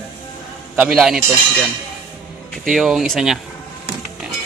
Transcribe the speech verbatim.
Kabilaan nito. Diyan. Ito yung isa niya.